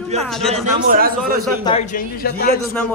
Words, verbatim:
Do nada. Dia dos namorados horas da tarde ainda já tá. Dia dos namorados.